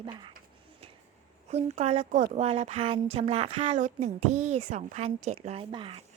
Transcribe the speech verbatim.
บาทคุณกรกฎ วรพันธ์ชำระค่ารถหนึ่งที่ สองพันเจ็ดร้อย บาท